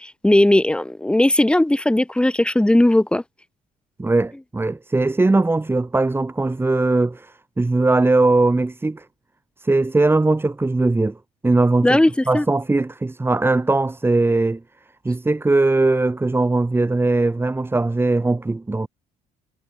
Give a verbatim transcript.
Mais, mais, euh, mais c'est bien des fois de découvrir quelque chose de nouveau, quoi. Ouais, ouais, c'est, c'est une aventure. Par exemple, quand je veux, je veux aller au Mexique, c'est, c'est une aventure que je veux vivre. Une Bah aventure oui, qui c'est sera ça. sans filtre, qui sera intense et je sais que, que j'en reviendrai vraiment chargé et rempli. Donc,